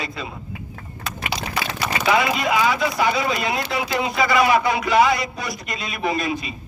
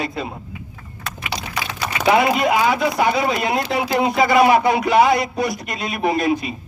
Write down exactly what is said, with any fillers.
कारण की आज सागर भैयांनी त्यांच्या इंस्टाग्राम अकाउंटला एक पोस्ट केलेली भोंग्यांची,